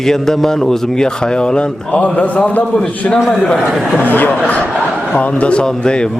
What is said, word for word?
Deganda men o'zimga xayolan onda sondan buni tushunaman deb aytdim. Yo'q. Onda sonda